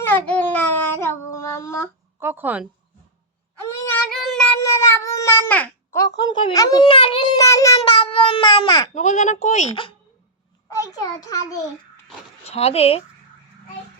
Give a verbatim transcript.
নতুন রান্না খাবো মাম্মা। কখন? আমি নতুন রান্না খাবো মামা। কখন খাবি? আমি নতুন রান্না খাবো মামা। নতুন রান্না কই? ওই তো ছাদে। ছাদে?